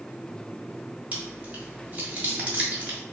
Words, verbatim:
(no speech)